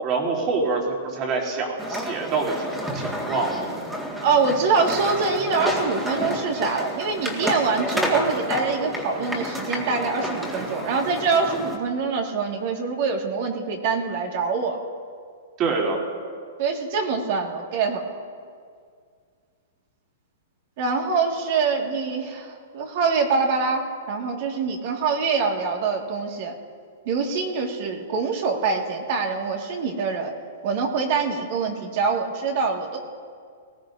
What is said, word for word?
然后后边才不是才在想写到底是什么情况。哦，我知道修正一到二十五分钟是啥了，因为你练完之后会给大家一个讨论的时间，大概二十五分钟。然后在这二十五分钟的时候，你会说如果有什么问题可以单独来找我。对的。所以是这么算的 ，get 了。然后是你皓月巴拉巴拉，然后这是你跟皓月要聊的东西。刘星就是拱手拜见大人，我是你的人，我能回答你一个问题，只要我知道了，我都